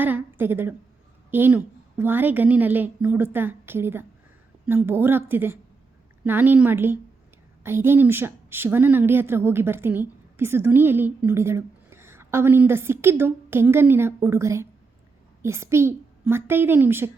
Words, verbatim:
ದಾರ ತೆಗೆದಳು. ಏನು? ವಾರೆಗಣ್ಣಿನಲ್ಲೇ ನೋಡುತ್ತಾ ಕೇಳಿದ. ನಂಗೆ ಬೋರ್ ಆಗ್ತಿದೆ. ನಾನೇನು ಮಾಡಲಿ? ಐದೇ ನಿಮಿಷ ಶಿವನನ ಅಂಗಡಿ ಹತ್ರ ಹೋಗಿ ಬರ್ತೀನಿ, ಪಿಸು ಧ್ವನಿಯಲ್ಲಿ ನುಡಿದಳು. ಅವನಿಂದ ಸಿಕ್ಕಿದ್ದು ಕೆಂಗಣ್ಣಿನ ಉಡುಗೊರೆ. ಎಸ್ ಪಿ ಮತ್ತೈದೇ ನಿಮಿಷಕ್ಕೆ